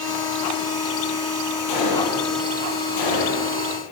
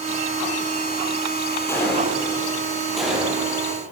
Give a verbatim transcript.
(no speech)